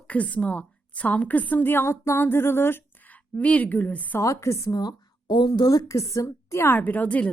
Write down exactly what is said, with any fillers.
kısmı tam kısım diye adlandırılır. Virgülün sağ kısmı ondalık kısım, diğer bir adıyla